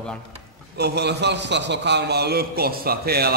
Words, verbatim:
Och håller fast så kan man luckkossa hela